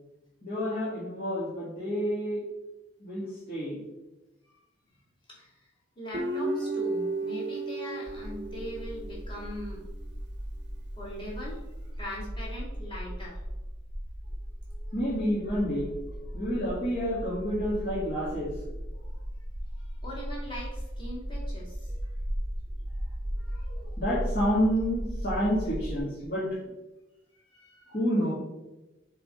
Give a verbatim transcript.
They all have involved, but they will stay. Laptops too. Maybe they are uh, they will become foldable, transparent, lighter. Maybe one day we will appear computers like glasses. Or even like skin patches. That sounds science fictions, but who know?